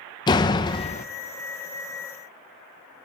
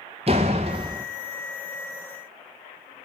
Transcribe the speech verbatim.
(no speech)